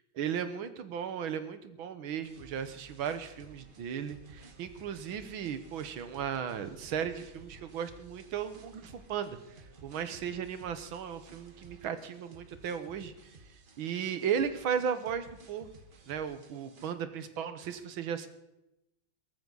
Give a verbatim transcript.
Ele é muito bom, ele é muito bom mesmo. Já assisti vários filmes dele. Inclusive, poxa, uma série de filmes que eu gosto muito é o Kung Fu Panda. Por mais que seja animação, é um filme que me cativa muito até hoje. E ele que faz a voz do povo, né? O, o panda principal, não sei se você já